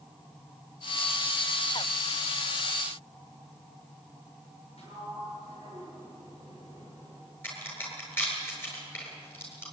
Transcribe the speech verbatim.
(no speech)